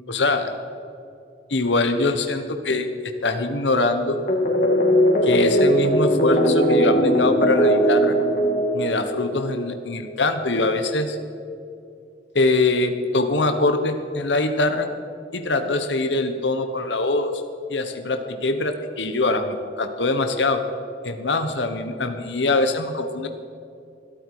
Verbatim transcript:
O sea, igual yo siento que estás ignorando que ese mismo esfuerzo que yo he aplicado para la guitarra me da frutos en, en el canto. Yo a veces eh, toco un acorde en la guitarra y trato de seguir el tono con la voz, y así practiqué y practiqué. Y yo ahora mismo canto demasiado. Es más, o sea, a mí, a mí a veces me confunde